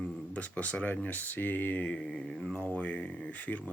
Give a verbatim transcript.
безпосередньо з цієї нової фірми